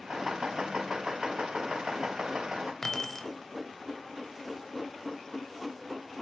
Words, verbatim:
(no speech)